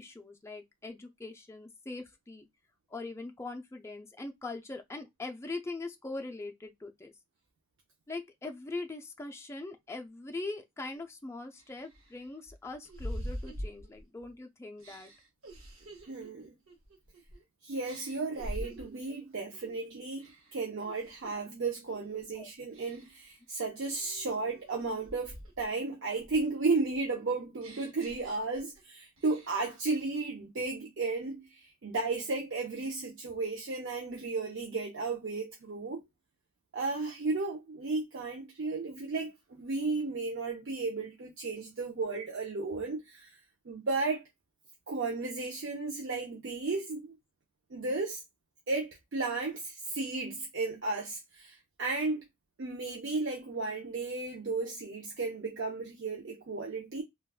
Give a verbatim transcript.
issues like education, safety, or even confidence and culture, and everything is correlated to this. Like every discussion, every kind of small step brings us closer to change. Like, don't you think that? Hmm. Yes, you're right. We definitely cannot have this conversation in such a short amount of time. I think we need about two to three hours to actually dig in, dissect every situation, and really get our way through. Uh, you know, we can't really, we like, we may not be able to change the world alone, but conversations like these, this, it plants seeds in us. And maybe like one day those seeds can become real equality.